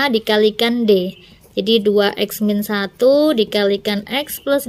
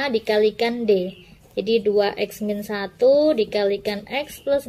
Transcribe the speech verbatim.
dikalikan D. Jadi dua X min satu dikalikan X plus